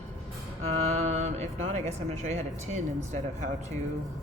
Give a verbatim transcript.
Um, if not, I guess I'm going to show you how to tin instead of how to